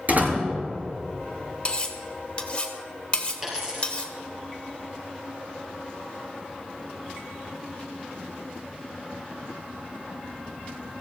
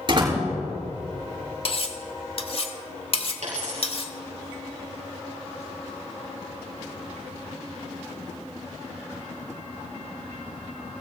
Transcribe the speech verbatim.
(no speech)